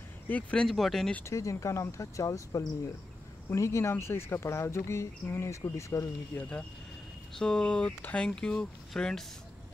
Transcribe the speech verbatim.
एक फ्रेंच बॉटेनिस्ट थे जिनका नाम था चार्ल्स पल्मियर, उन्हीं के नाम से इसका पढ़ा, जो कि उन्होंने इसको डिस्कवर भी किया था। So thank you friends.